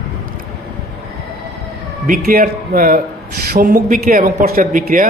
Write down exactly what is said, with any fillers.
বিক্রিয়ার সম্মুখ বিক্রিয়া এবং পশ্চাৎ বিক্রিয়া